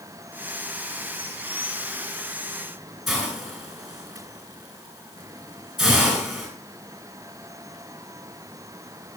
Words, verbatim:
(no speech)